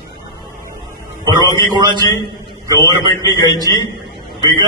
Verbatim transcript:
परवानगी कोणाची? गव्हर्नमेंटनी घ्यायची.